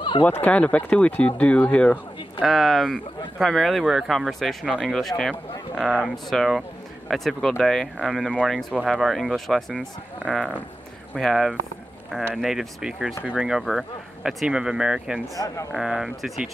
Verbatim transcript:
What kind of activity do you here? Um, primarily we're a conversational English camp, um, so a typical day um, in the mornings we'll have our English lessons. Um, we have uh, native speakers. We bring over a team of Americans um, to teach